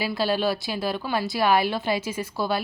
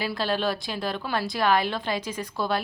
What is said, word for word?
Green కలర్లో వచ్చేంత వరకు మంచిగా ఆయిల్లో ఫ్రై చేసేసుకోవాలి.